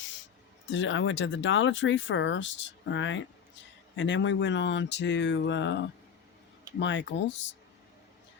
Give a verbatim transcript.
I went to the Dollar Tree first, right? And then we went on to uh, Michael's.